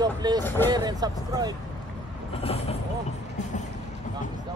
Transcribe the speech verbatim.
So please share and subscribe. Oh,